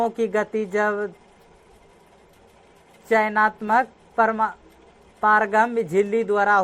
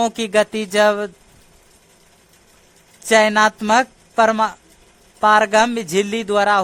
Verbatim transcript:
की गति जब चयनात्मक पारगम्य झिल्ली द्वारा